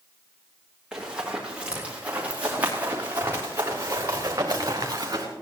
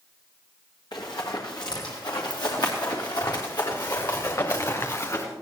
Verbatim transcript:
(no speech)